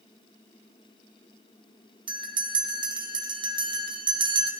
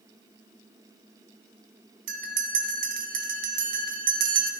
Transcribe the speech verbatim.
(no speech)